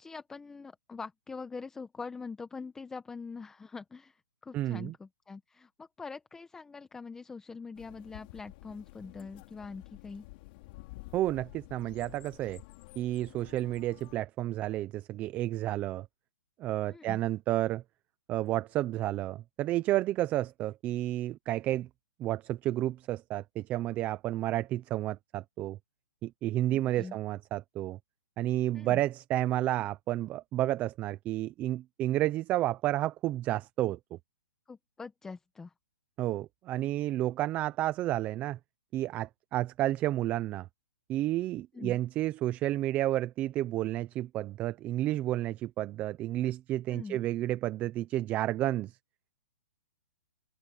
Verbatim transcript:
जी आपण वाक्य वगैरे सो कॉल्ड म्हणतो, पण तेच आपण खूप छान, हं. खूप छान. मग परत काही सांगाल का म्हणजे सोशल मीडियामधल्या प्लॅटफॉर्म्सबद्दल किंवा आणखी काही? हो, नक्कीच ना. म्हणजे आता कसं आहे, की सोशल मीडियाचे प्लॅटफॉर्म झाले, जसं की X झालं, अ, हं. त्यानंतर अ, WhatsApp झालं. तर याच्यावरती कसं असतं, की काही-काही WhatsAppचे ग्रुप्स असतात. त्याच्यामध्ये आपण मराठीत संवाद साधतो, हि हिंदीमध्ये हं, संवाद साधतो आणि हं. बऱ्याच टायमाला आपण ब बघत असणार, की इंग इंग्रजीचा वापर हा खूप जास्त होतो. खूपच जास्त. हो. आणि लोकांना आता असं झालंय ना, की आज आजकालच्या मुलांना, की हं. यांचे सोशल मीडियावरती ते बोलण्याची पद्धत, इंग्लिश बोलण्याची पद्धत, इंग्लिशचे त्यांचे हं. वेगवेगळे पद्धतीचे जार्गन्स